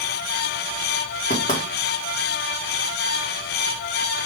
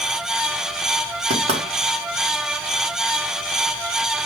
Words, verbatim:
(no speech)